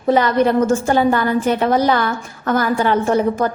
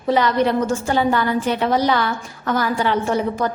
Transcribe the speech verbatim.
గులాబీ రంగు దుస్తులను దానం చేయటం వల్ల అవాంతరాలు తొలగిపోతాయి.